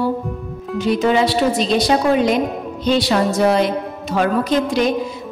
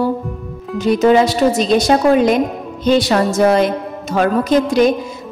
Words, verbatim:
ধৃতরাষ্ট্র জিজ্ঞাসা করলেন, হে সঞ্জয়, ধর্মক্ষেত্রে